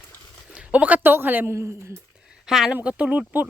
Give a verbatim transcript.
โอ้มันก็โต๊ะอะไรมึงหาแล้วมันก็ตุลุดปุ๊ด